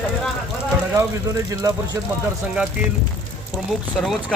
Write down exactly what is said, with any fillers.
कडगाव विजोली जिल्हा परिषद मतदारसंघातील प्रमुख सर्वच